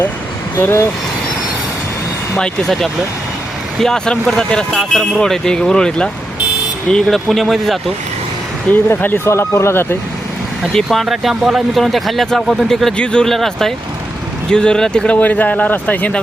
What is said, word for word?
तर माहितीसाठी आपलं ती आश्रमकडे जाते रस्ता, आश्रम रोड आहे ते उरुळीतला. ही इकडं पुण्यामध्ये जातो, ही इकडे खाली सोलापूरला जाते. आणि ती पांढरा टेम्पोला मित्रांनो त्या खाल्ल्या चौकातून तिकडे जिजुरीला रस्ता आहे, जिजुरीला तिकडे वर जायला रस्ता आहे.